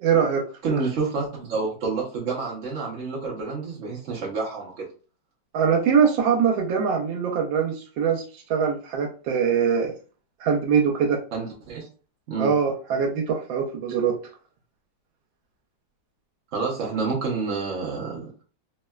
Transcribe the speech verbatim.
ايه رأيك؟ ممكن نشوف مثلا لو طلاب في الجامعة عندنا عاملين لوكال براندز بحيث نشجعهم وكده. انا في ناس صحابنا في الجامعة عاملين لوكال براندز، وفي ناس بتشتغل في حاجات هاند ميد وكده. هاند ميد. امم اه الحاجات دي تحفة أوي في البازارات. خلاص احنا ممكن آه،